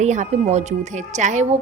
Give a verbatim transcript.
यहाँ पे मौजूद है, चाहे वो